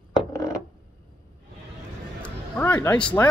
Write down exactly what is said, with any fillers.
All right, nice lap.